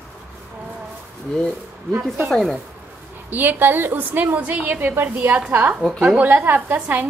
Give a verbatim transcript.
ये ये किसका साइन है? ये कल उसने मुझे ये पेपर दिया था और बोला था आपका साइन